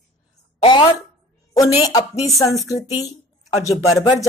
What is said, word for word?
और उन्हें अपनी संस्कृति और जो बर्बर